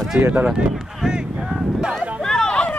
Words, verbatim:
接到了。